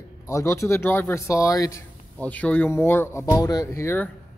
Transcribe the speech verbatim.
I'll go to the driver's side. I'll show you more about it here.